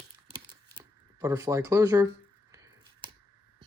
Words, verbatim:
butterfly closure,